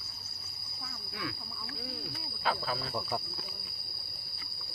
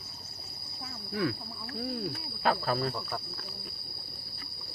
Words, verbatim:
อืมครับคำนึงครับ